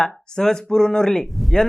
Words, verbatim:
सहज पुरून उरली.